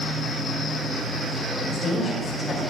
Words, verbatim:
It's dangerous.